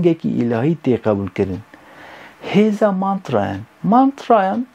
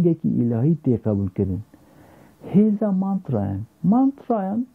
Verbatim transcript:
ki ilahi te kabul kirin. Heza mantrayan. Mantrayan